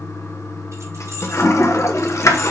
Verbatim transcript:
(no speech)